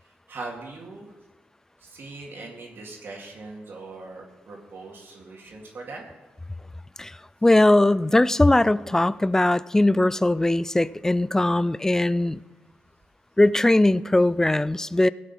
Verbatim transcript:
Have you seen any discussions or proposed solutions for that? Well, there's a lot of talk about universal basic income and retraining programs, but